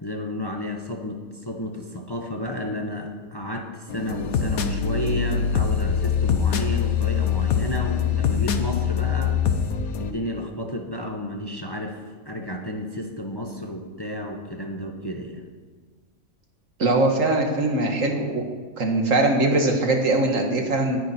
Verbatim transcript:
زي ما بنقول عليها صدمة صدمة الثقافة بقى، اللي أنا قعدت سنة وسنة وشوية متعود على سيستم معين وطريقة معينة، ولما جيت مصر بقى الدنيا لخبطت بقى ومانيش عارف أرجع تاني لسيستم مصر وبتاع والكلام ده وكده يعني. لا هو فعلا الفيلم حلو، وكان فعلا بيبرز الحاجات دي قوي، ان قد ايه فعلا